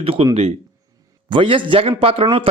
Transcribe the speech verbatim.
దిద్దుకుంది. YS Jagan పాత్రను